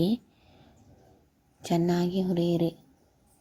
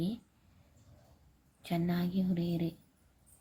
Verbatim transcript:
ಚೆನ್ನಾಗಿ ಹುರಿಯಿರಿ.